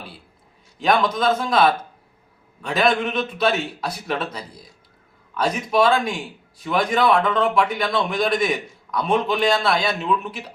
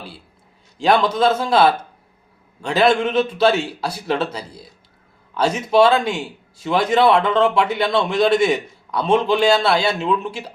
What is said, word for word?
या मतदारसंघात घड्याळ विरुद्ध तुतारी अशीच लढत झाली आहे. अजित पवारांनी शिवाजीराव आढळराव पाटील यांना उमेदवारी देत अमोल कोल्हे यांना या निवडणुकीत